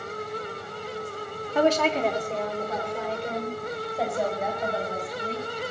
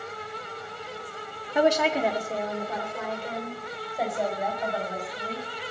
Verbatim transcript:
I wish I could have a sail on the Butterfly again, said Sylvia, a little wistfully.